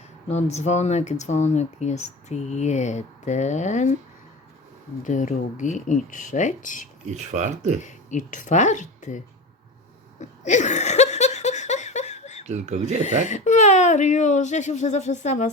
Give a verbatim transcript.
No dzwonek, dzwonek jest jeden, drugi i trzeci. I czwarty. I czwarty. Tylko gdzie, tak? Mariusz, ja się muszę zawsze sama